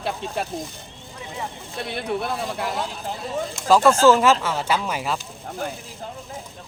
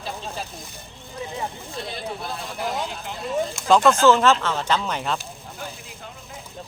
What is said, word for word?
จับผิดจับถูกจะมีจะถูกก็ต้องกรรมการสองต่อศูนย์ครับเอาจำใหม่ครับจำใหม่